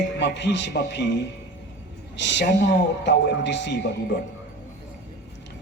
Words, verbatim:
Mapi si mapi, siya no tawem di si badudan.